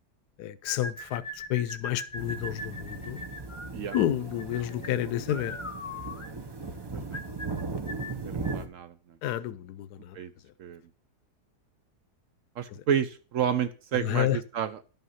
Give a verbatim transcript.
eh, que são de facto os países mais poluidores do mundo, Yeah. não, não- eles não querem nem saber. Pois não. Não querem mudar nada, não é? Ah, não, não mudou São nada, quer países dizer, que. Acho quer que o dizer, país que provavelmente que segue mais aham, isso à,